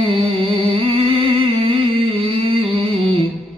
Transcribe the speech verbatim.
(no speech)